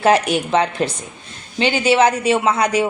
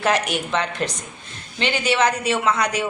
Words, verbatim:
का एक बार फिर से मेरे देवाधिदेव महादेव